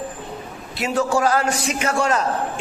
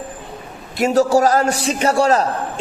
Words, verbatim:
কিন্তু কোরআন শিক্ষা করা